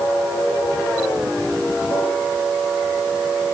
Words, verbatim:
(no speech)